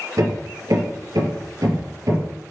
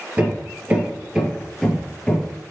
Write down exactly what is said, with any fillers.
(no speech)